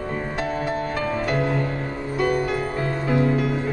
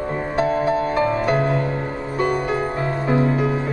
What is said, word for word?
(no speech)